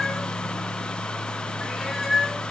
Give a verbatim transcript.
(no speech)